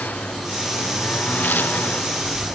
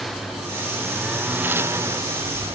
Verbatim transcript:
(no speech)